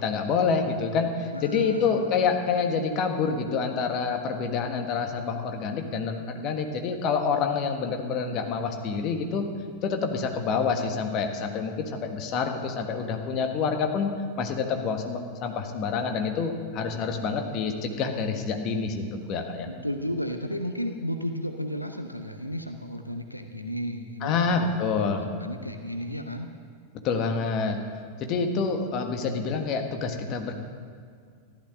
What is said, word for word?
kita nggak boleh gitu kan. Jadi itu kayak kayak jadi kabur gitu antara perbedaan antara sampah organik dan non organik. Jadi kalau orang yang benar-benar nggak mawas diri gitu, itu tetap bisa ke bawah sih sampai sampai mungkin sampai besar gitu, sampai udah punya keluarga pun masih tetap buang sampah sembarangan, dan itu harus harus banget dicegah dari sejak dini sih menurutku ya kayak. Ah, betul. Betul banget. Jadi itu uh, bisa dibilang kayak tugas kita ber